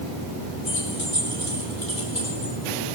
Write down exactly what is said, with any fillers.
(no speech)